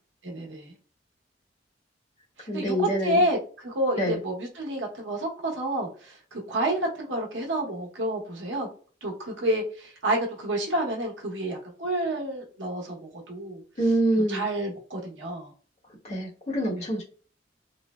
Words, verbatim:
네네네. 그 근데 인제는 요거트에 그거 이제 네. 뭐 뮤슬리 같은 거 섞어서 그 과일 같은 거 이렇게 해서 먹여 보세요. 또 그게 아이가 또 그걸 싫어하면은 그 위에 약간 꿀 넣어서 먹어도 좀 음. 잘 먹거든요. 네. 꿀은 네. 엄청 좋